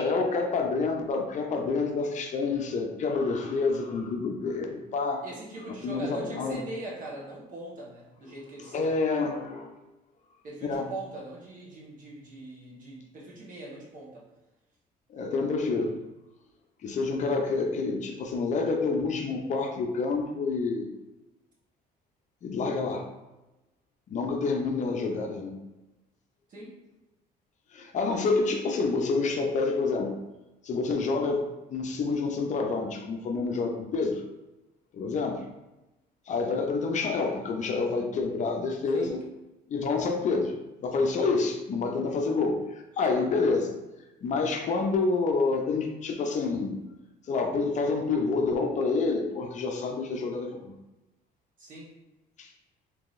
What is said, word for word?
é o capa dentro da, capa dentro da assistência, quebra-defesa com o drible dele, pá. Esse tipo de jogador tinha que ser meia, cara, não ponta, né? Do jeito que ele se é... Perfil é. de ponta, não de, de, de, de, de... Perfil de meia, não de ponta. É, tem um perfil. Que seja um cara que, que tipo assim, leve até o último quarto do campo e, e larga lá. Não que termine a jogada, né? Sim. A não ser que, tipo assim, você é uma estratégia, por exemplo, se você joga em cima de um centroavante, como o Flamengo joga com o Pedro, por exemplo, aí vai aprender o Michael, porque o Michael vai quebrar a defesa e vai lançar com o Pedro. Vai fazer só isso, não vai tentar fazer gol. Aí, beleza. Mas quando tem que, tipo assim, sei lá, o Pedro faz um pivô, devolve pra ele, pô, tu já sabe que a jogada é. Sim.